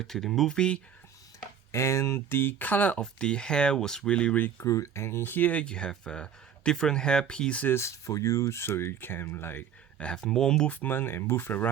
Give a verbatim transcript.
to the movie. And the color of the hair was really really good, and in here you have uh, different hair pieces for you, so you can like have more movement and move around.